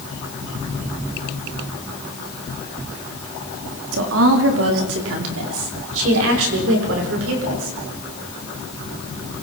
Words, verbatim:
So all her boasts had come to miss. She had actually whipped one of her pupils.